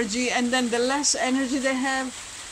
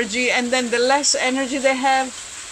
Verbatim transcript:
energy, and then the less energy they have,